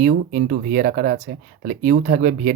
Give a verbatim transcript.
you into V এর আকারে আছে, তাহলে ইউ থাকবে ভি এর